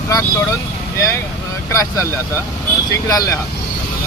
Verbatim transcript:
Truck चडून हे crash जाल्ले आसा, सिंक जाल्ले आहा.